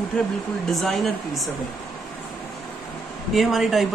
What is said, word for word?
है, बिल्कुल designer piece है भाई। ये हमारी टाइप